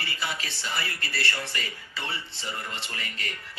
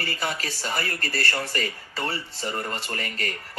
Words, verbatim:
America के सहयोगी देशों से टोल जरूर वसूलेंगे।